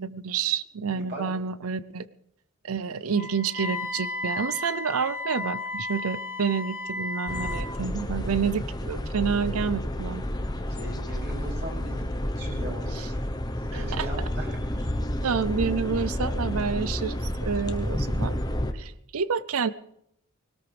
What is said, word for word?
Olabilir. Yani bana öyle bir e, ilginç gelebilecek bir yer. Ama sen de bir Avrupa'ya bak. Şöyle Venedik'te bilmem nereydi. Bak Venedik fena gelmedi bana. Seçeceğimi bulursam bir şey yapalım. Şey yapma. Tamam, birini bulursan haberleşiriz e, o zaman. İyi bak kendine.